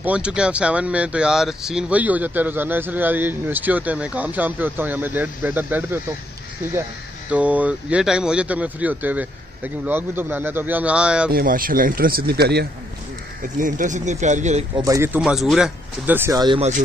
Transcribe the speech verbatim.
पहुंच चुके हैं अब सेवन में, तो यार सीन वही हो जाता है रोजाना। इसलिए यार ये यूनिवर्सिटी होते हैं, मैं काम शाम पे होता हूँ या मैं लेट बेड बेड पे होता हूँ, ठीक है, तो ये टाइम हो जाता है मैं फ्री होते हुए, लेकिन व्लॉग भी तो बनाना है। तो अभी हम यहाँ आए। ये माशाल्लाह एंट्रेंस इतनी प्यारी है, इतनी एंट्रेंस इतनी प्यारी है। और भाई ये तू माजूर है, इधर से आए माजूर।